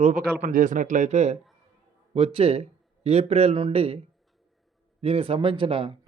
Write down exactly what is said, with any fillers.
రూపకల్పన చేసినట్లయితే వచ్చే ఏప్రిల్ నుండి దీనికి సంబంధించిన